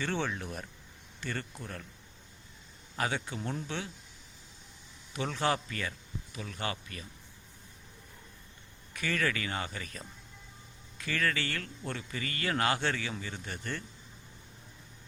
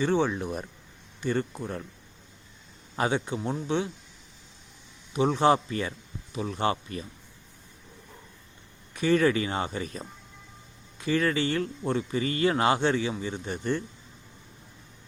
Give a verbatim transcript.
திருவள்ளுவர் திருக்குறள், அதற்கு முன்பு தொல்காப்பியர் தொல்காப்பியம், கீழடி நாகரிகம். கீழடியில் ஒரு பெரிய நாகரிகம் இருந்தது.